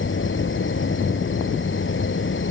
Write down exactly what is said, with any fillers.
(no speech)